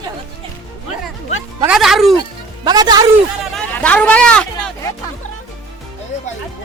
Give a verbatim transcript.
बघा दारू बघा दारू दारू बघा